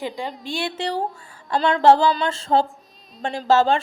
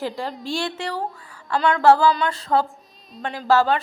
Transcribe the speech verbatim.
সেটা বিয়েতেও আমার বাবা আমার সব মানে বাবার